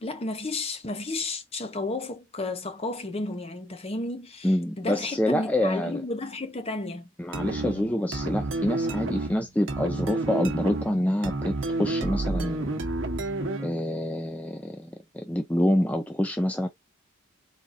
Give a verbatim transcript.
لا، مفيش مفيش توافق ثقافي بينهم، يعني انت فاهمني. إمم، ده في بس حتة من لأ التعليم يعني وده في حتة تانية. معلش يا زوزو، بس لأ، في ناس عادي، في ناس بيبقى ظروفها أجبرتها إنها ت تخش مثلًا آآ دبلوم، أو تخش مثلًا